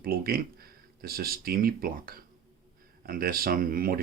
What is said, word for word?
plugin. This is Steamy Plug, and there's some modifications